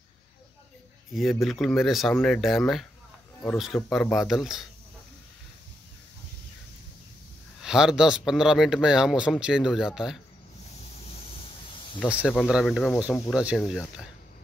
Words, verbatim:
ये बिल्कुल मेरे सामने डैम है और उसके ऊपर बादल। हर दस पंद्रह मिनट में यहाँ मौसम चेंज हो जाता है। दस से पंद्रह मिनट में मौसम पूरा चेंज हो जाता है।